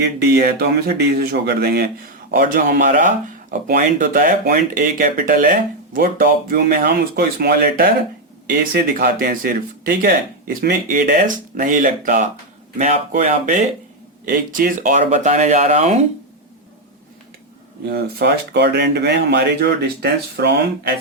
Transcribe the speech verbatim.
ये डी है तो हम इसे डी से शो कर देंगे। और जो हमारा पॉइंट होता है, पॉइंट ए कैपिटल है, वो टॉप व्यू में हम उसको स्मॉल लेटर ए से दिखाते हैं सिर्फ, ठीक है, इसमें ए डैश नहीं लगता। मैं आपको यहाँ पे एक चीज और बताने जा रहा हूं। फर्स्ट क्वाड्रेंट में हमारी जो डिस्टेंस फ्रॉम